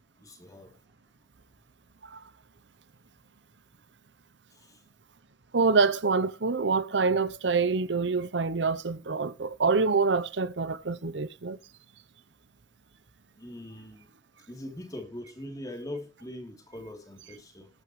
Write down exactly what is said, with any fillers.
Oh, that's wonderful. What kind of style do you find yourself drawn to? Are you more abstract or representational? Hmm. It's a bit of both, really. I love playing with colors and texture.